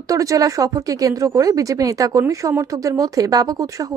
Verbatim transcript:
উত্তর জেলা সফরকে কেন্দ্র করে বিজেপি নেতাকর্মী সমর্থকদের মধ্যে ব্যাপক উৎসাহ